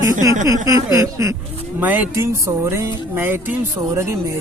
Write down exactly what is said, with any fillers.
मैं team so रहे मैं टीम सो रही